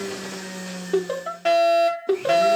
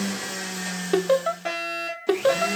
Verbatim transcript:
(no speech)